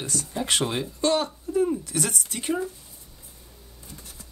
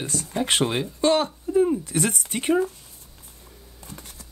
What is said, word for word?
Actually, oh, I didn't. Is it sticker?